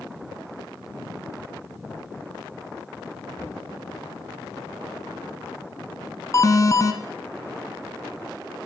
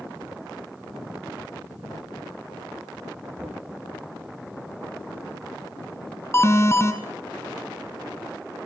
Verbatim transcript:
(no speech)